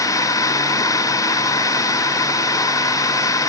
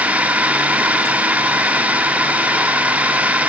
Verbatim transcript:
(no speech)